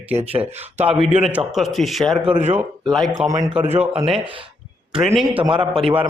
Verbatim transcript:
કે છે। તો આ વિડીયોને ચોક્કસથી શેર કરજો, લાઈક કોમેન્ટ કરજો અને ટ્રેનિંગ તમારા પરિવાર